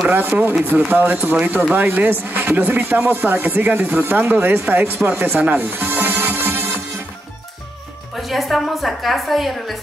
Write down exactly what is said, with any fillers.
un rato, disfrutado de estos bonitos bailes y los invitamos para que sigan disfrutando de esta expo artesanal. Pues ya estamos a casa y regresamos.